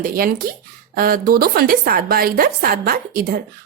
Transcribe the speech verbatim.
यानी कि दो दो फंदे, सात बार इधर सात बार इधर।